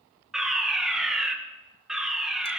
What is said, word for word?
(no speech)